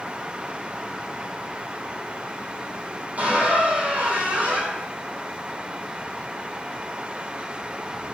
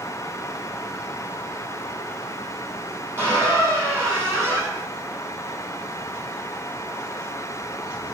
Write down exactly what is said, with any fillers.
(no speech)